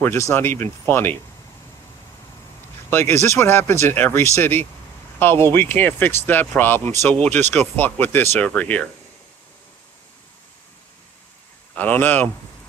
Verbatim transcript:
where it's not even funny. Like, is this what happens in every city? Oh, well, we can't fix that problem, so we'll just go fuck with this over here. I don't know.